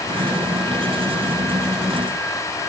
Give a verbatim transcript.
(no speech)